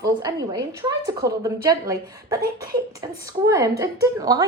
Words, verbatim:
anyway and tried to cuddle them gently, but they kicked and squirmed and didn't like